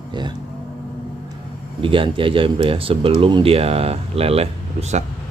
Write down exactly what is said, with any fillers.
ya, diganti aja bro ya sebelum dia leleh rusak.